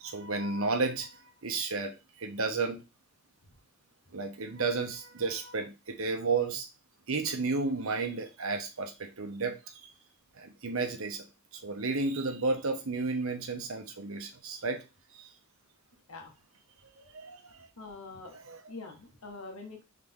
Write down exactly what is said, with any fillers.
So when knowledge is shared, it doesn't like it doesn't just spread, it evolves. Each new mind adds perspective, depth, and imagination, so leading to the birth of new inventions and solutions, right? Yeah. Uh, yeah. Uh, when we